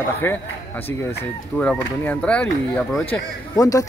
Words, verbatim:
Atajé, así que se, tuve la oportunidad de entrar y aproveché. ¿Cuánto